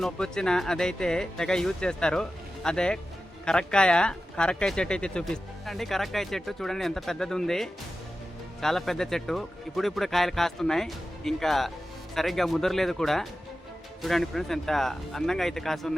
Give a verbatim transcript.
నొప్పి వచ్చిన అదైతే తెగ యూజ్ చేస్తారు. అదే కరక్కాయ. కరక్కాయ చెట్టు అయితే చూపిస్తాండి. కరక్కాయ చెట్టు చూడండి ఎంత పెద్దది ఉంది, చాలా పెద్ద చెట్టు. ఇప్పుడు ఇప్పుడు కాయలు కాస్తున్నాయి, ఇంకా సరిగ్గా ముదరలేదు కూడా. చూడండి ఫ్రెండ్స్ ఎంత అందంగా అయితే కాస్తున్నాయి.